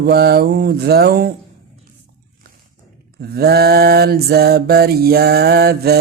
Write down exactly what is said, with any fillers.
واو ذو ذال زبر يا ذا